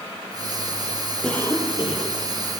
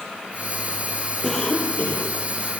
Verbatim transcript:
(no speech)